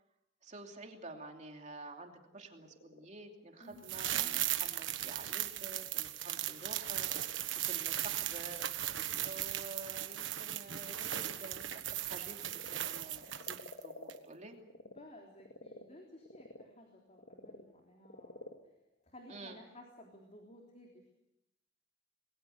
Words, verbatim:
سو صعيبة معناها عندك برشا مسؤوليات من خدمة ومتحمل في عائلتك ومتحمل في روحك وفي المستقبل سو يمكن هذه من أكثر حاجات اللي تنجم تزيد الضغوط ولا؟ باز أكيد، أنتِ شنو أكتر حاجة تو كمان معناها تخلّيكِ إمم. معناها حاسة بالضغوط هذي؟